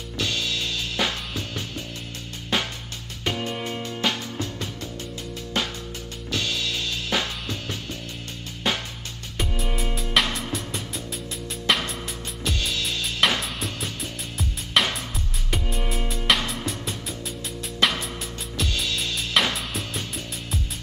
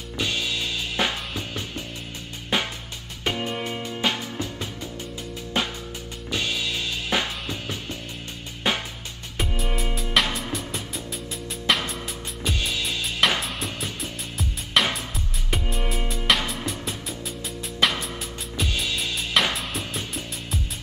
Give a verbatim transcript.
(no speech)